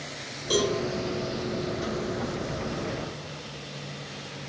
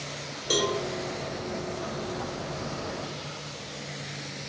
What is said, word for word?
(no speech)